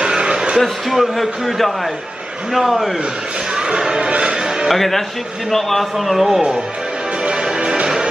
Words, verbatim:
That's two of her crew died. No. Okay, that ship did not last long at all.